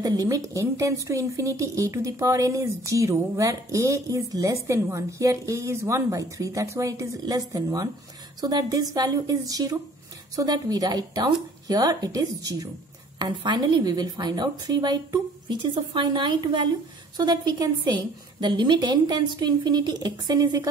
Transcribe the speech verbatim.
The limit n tends to infinity, a to the power n is zero, where a is less than one. Here a is one by three, that's why it is less than one. So that this value is zero. So that we write down here it is zero. And finally we will find out three by two, which is a finite value. So that we can say the limit n tends to infinity, xn is equal